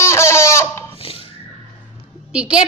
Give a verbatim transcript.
¿Y qué